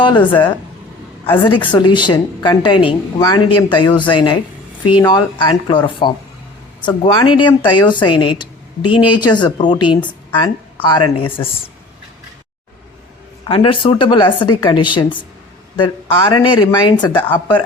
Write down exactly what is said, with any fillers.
is a acidic solution containing guanidinium thiocyanate, phenol and chloroform. So guanidinium thiocyanate denatures the proteins and R N Ases. Under suitable acidic conditions, the R N A remains at the upper